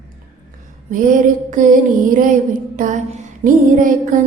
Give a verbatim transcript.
வேருக்கு நீரை விட்டாய் நீரை